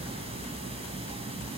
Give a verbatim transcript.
(no speech)